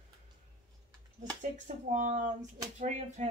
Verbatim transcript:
the Six of Wands, the Three of Pentacles.